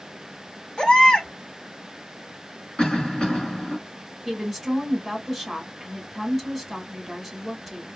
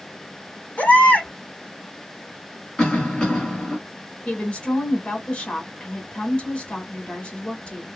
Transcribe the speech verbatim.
He had been strolling about the shop, and had come to a stop near Darcy's work table.